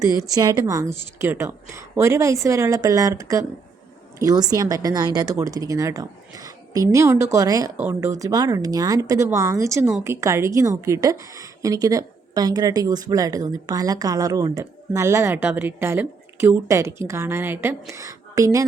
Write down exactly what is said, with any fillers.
തീർച്ചയായിട്ടും വാങ്ങിക്കും കേട്ടോ. ഒരു വയസ്സ് വരെയുള്ള പിള്ളേർക്ക് യൂസ് ചെയ്യാൻ പറ്റുന്ന അതിൻ്റെ അകത്ത് കൊടുത്തിരിക്കുന്നത് കേട്ടോ. പിന്നെ ഉണ്ട്, കുറേ ഉണ്ട്, ഒരുപാടുണ്ട്. ഞാനിപ്പോൾ ഇത് വാങ്ങിച്ച് നോക്കി കഴുകി നോക്കിയിട്ട് എനിക്കിത് ഭയങ്കരമായിട്ട് യൂസ്ഫുള്ളായിട്ട് തോന്നി. പല കളറും ഉണ്ട്, നല്ലതായിട്ടോ. അവരിട്ടാലും ക്യൂട്ടായിരിക്കും കാണാനായിട്ട്. പിന്നെ